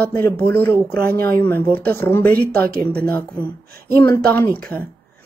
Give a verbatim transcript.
Բոլորը Ուկրաինայում են, որտեղ ռումբերի տակ են բնակվում։ Իմ ընտանիքը